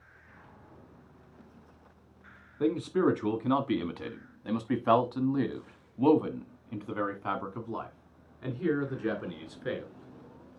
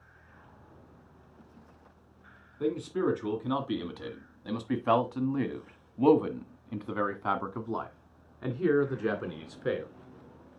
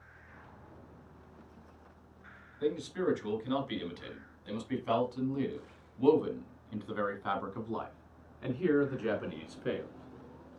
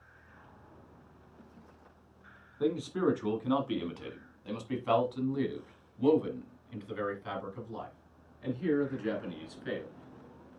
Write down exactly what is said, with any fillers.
Things spiritual cannot be imitated. They must be felt and lived, woven into the very fabric of life. And here the Japanese failed.